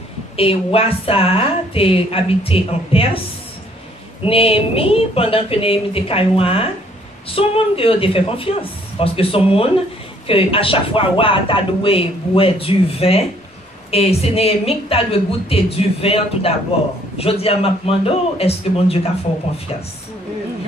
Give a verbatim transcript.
Et Wassa t'es habité en Perse. Néhémie, pendant que Néhémie était Kaïwa, son monde que te fait confiance. Parce que son monde, que à chaque fois, Wa t'a doué boire du vin. Et c'est Néhémie qui t'a doué goûter du vin tout d'abord. Je dis à ma demande, est-ce que mon Dieu t'a fait confiance?